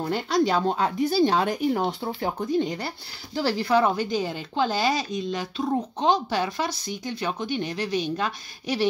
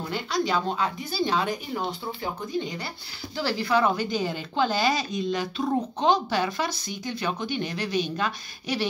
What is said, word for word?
Andiamo a disegnare il nostro fiocco di neve, dove vi farò vedere qual è il trucco per far sì che il fiocco di neve venga e venga